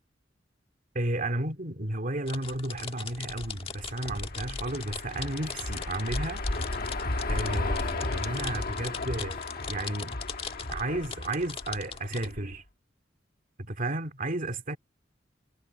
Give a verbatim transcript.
إيه، انا ممكن الهوايه اللي انا برضو بحب اعملها قوي، بس انا ما عملتهاش خالص، بس انا نفسي اعملها. إيه، ان انا بجد يعني عايز عايز اسافر. انت فاهم، عايز استكشف.